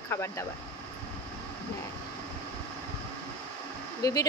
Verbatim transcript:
খাবার দাবার। হ্যাঁ,